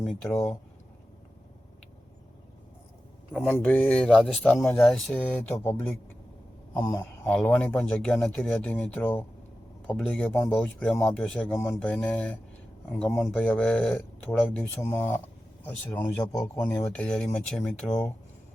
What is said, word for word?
મિત્રો રમણભાઈ રાજસ્થાનમાં જાય છે તો પબ્લિક આમાં હાલવાની પણ જગ્યા નથી રહેતી મિત્રો. પબ્લિકે પણ બહુ જ પ્રેમ આપ્યો છે ગમનભાઈને. ગમનભાઈ હવે થોડાક દિવસોમાં બસ રણુજા પહોંચવાની હવે તૈયારીમાં છે મિત્રો.